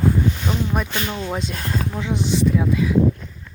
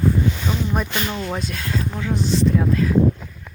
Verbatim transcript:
Тому майте на увазі, можна застряти.